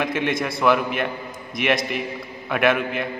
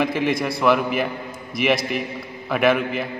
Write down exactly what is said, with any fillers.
કેટલી છે સો રૂપિયા, જીએસટી અઢાર રૂપિયા,